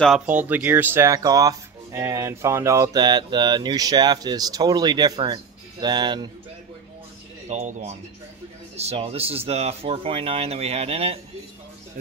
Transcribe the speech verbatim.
Uh, pulled the gear stack off and found out that the new shaft is totally different than the old one. So this is the four point nine that we had in it.